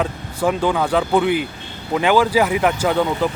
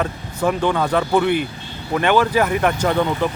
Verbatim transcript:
सन दोन हजार पूर्वी पुण्यावर जे हरित आच्छादन होतं